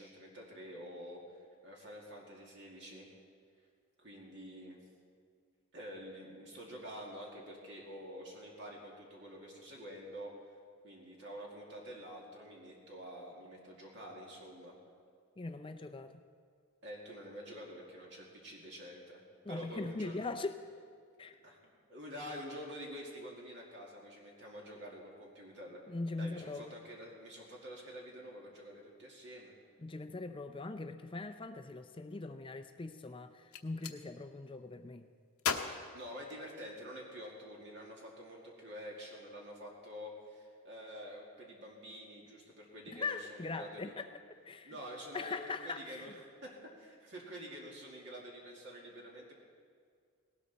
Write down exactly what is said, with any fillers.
trentatré o Final Fantasy sedici, quindi eh, sto giocando anche perché oh, sono in pari con tutto quello che sto seguendo, quindi tra una puntata e l'altra mi metto a, mi metto a giocare, insomma. Io non ho mai giocato. Eh, tu non hai mai giocato perché non c'è il P C decente. No, perché non mi piace. Dai, un giorno di questi quando vieni a casa poi ci mettiamo a giocare col computer. Non ci Dai, mi sono fatto, anche la, mi son fatto la scheda video nuova per giocare tutti assieme. Non ci pensare proprio, anche perché Final Fantasy l'ho sentito nominare spesso, ma non credo sia proprio un gioco per me. No, ma è divertente, non è più a turni, l'hanno fatto molto più action, l'hanno fatto eh, per i bambini, giusto per quelli che non sono Grazie. in grado di... No, sono per quelli che non... per quelli che non sono in grado di pensare liberamente.